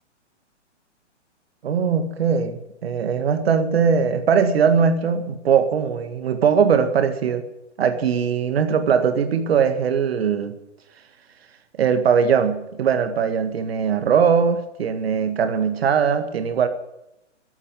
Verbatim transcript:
Oh, ok. Eh, es bastante, es parecido al nuestro, un poco, muy, muy poco, pero es parecido. Aquí nuestro plato típico es el, el pabellón. Y bueno, el pabellón tiene arroz, tiene carne mechada, tiene igual.